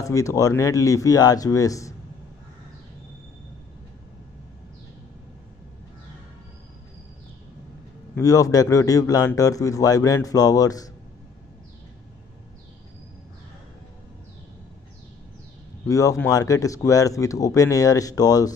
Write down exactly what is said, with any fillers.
with ornate leafy archways. View of decorative planters with vibrant flowers. View of market squares with open air stalls.